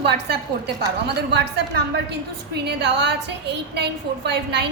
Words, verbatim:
WhatsApp করতে পারো। আমাদের হোয়াটসঅ্যাপ নাম্বার কিন্তু স্ক্রিনে দেওয়া আছে, eight nine four five nine